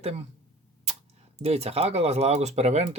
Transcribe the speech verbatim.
Дивіться, Хагалас Лагус перевернутий